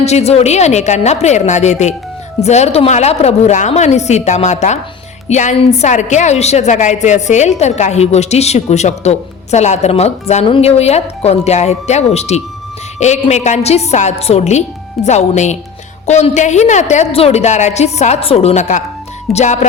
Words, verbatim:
ची जोडी अनेकांना प्रेरणा देते। जर तुम्हाला प्रभू राम आणि सीता माता यांसारखे आयुष्य जगायचे असेल तर काही गोष्टी शिकू शकतो। चला तर मग जाणून घेऊयात कोणत्या आहेत त्या गोष्टी। एकमेकांची साथ सोडली जाऊ नये। कोणत्याही नात्यात जोडीदाराची साथ सोडू नका। ज्या